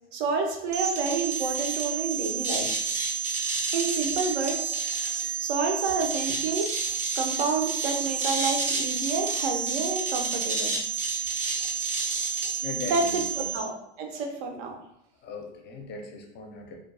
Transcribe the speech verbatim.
Salts play a very important role in daily life. In simple words, salts are essentially compounds that make our life easier, healthier, and comfortable. Yeah, that's That's it. it for now. That's it for now. Okay, that's it for now.